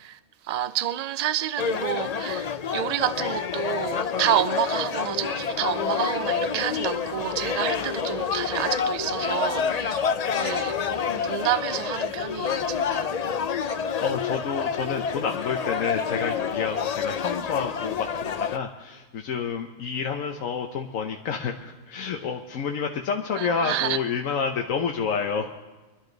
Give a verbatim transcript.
아, 저는 사실은 뭐 요리 같은 것도 다 엄마가 하거나 청소 다 엄마가 하거나 이렇게 하진 않고 제가 할 때도 좀 사실 아직도 있어서 네, 분담해서 하는 편이에요. 어, 저도 저는 돈 안 벌 때는 제가 요리하고 제가 청소하고 막 그러다가 요즘 이 일 하면서 돈 버니까 어, 부모님한테 짬 처리하고 일만 하는데 너무 좋아요.